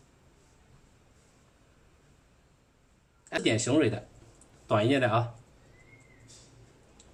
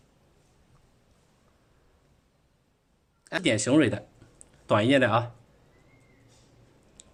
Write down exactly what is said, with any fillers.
点雄蕊的，短一点的啊。